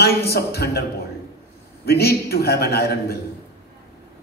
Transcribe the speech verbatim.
kinds of thunderbolt. We need to have an iron will.